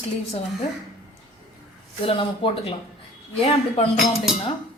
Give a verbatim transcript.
ஸ்லீவ்ஸை வந்து இதில் நம்ம போட்டுக்கலாம். ஏன் அப்படி பண்ணுறோம் அப்படின்னா